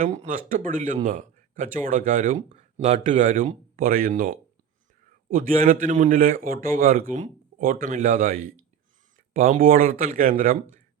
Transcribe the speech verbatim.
നഷ്ടപ്പെടില്ലെന്ന് കച്ചവടക്കാരും നാട്ടുകാരും പറയുന്നു. ഉദ്യാനത്തിന് മുന്നിലെ ഓട്ടോക്കാർക്കും ഓട്ടമില്ലാതായി. പാമ്പ് വളർത്തൽ കേന്ദ്രം